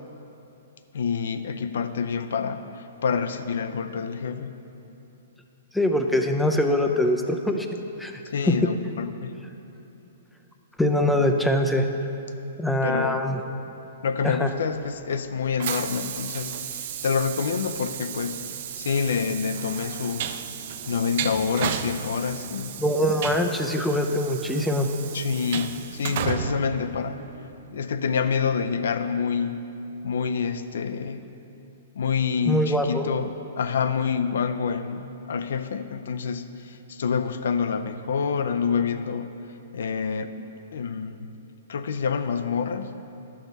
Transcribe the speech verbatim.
y equiparte bien para, para recibir el golpe del jefe. Sí, porque si no, seguro te destruye. Sí, no, mejor que... Sí, no, no da chance. Um, lo que me ajá. gusta es que es, es muy enorme, entonces te lo recomiendo porque pues sí, le, le tomé sus noventa horas, cien horas. No manches, sí jugaste muchísimo. Sí, sí, precisamente para... Es que tenía miedo de llegar muy, muy, este, muy, muy chiquito, guapo. Ajá, muy guango al jefe, entonces estuve buscando la mejor, anduve viendo, eh, eh, creo que se llaman mazmorras,